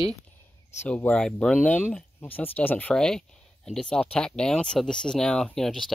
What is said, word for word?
So where I burn them, since it doesn't fray, and it's all tacked down, so this is now, you know, just